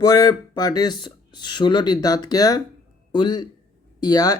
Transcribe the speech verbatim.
পরের পার্টির ষোলোটি দাঁতকে উল ইয়া